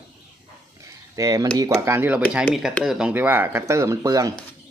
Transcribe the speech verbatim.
แต่มันดีกว่าการที่เราไปใช้มีดคัตเตอร์ตรงที่ว่าคัตเตอร์มันเปลือง